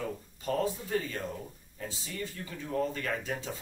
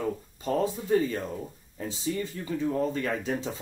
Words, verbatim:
So pause the video and see if you can do all the identifying.